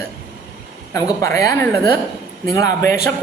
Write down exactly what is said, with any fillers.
നമുക്ക് പറയാനുള്ളത്, നിങ്ങൾ അപേക്ഷ